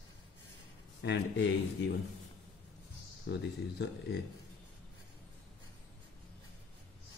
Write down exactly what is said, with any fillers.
and A is given. So this is the A.